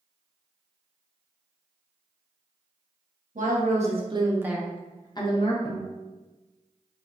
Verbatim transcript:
Wild roses bloomed there, and the murmur